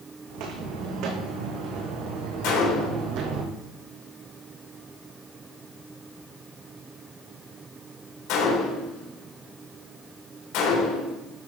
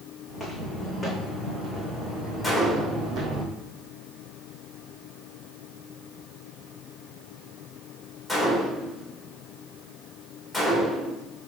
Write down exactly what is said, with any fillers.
(no speech)